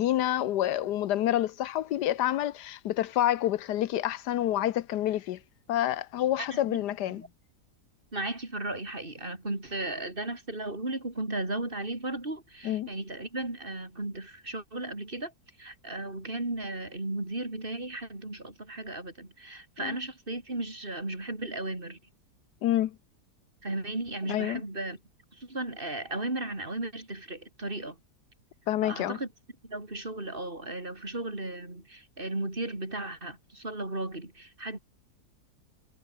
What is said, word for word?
مهينة و- ومدمرة للصحة، وفي بيئة عمل بترفعك وبتخليكي أحسن وعايزة تكملي فيها. فهو حسب المكان. معاكي في الرأي حقيقة. أنا كنت ده نفس اللي هقوله لك وكنت هزود عليه برضو. مم. يعني تقريبا آه، كنت في شغل قبل كده، آه، وكان آه، المدير بتاعي حد مش ألطف حاجة أبدا. فأنا شخصيتي مش مش بحب الأوامر، مم. فاهماني؟ يعني مش أيوه بحب، خصوصا آه، أوامر عن أوامر تفرق الطريقة. فهماكي. اه. فاعتقد لو في شغل اه لو في شغل آه، المدير بتاعها خصوصا لو راجل، حد